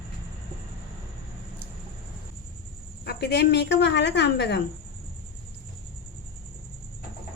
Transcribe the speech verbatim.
අපි දැන් මේක වහලා තඹ ගමු.